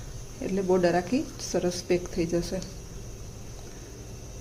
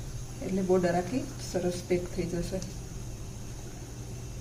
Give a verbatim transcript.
એટલે બોર્ડર આખી સરસ પેક થઈ જશે।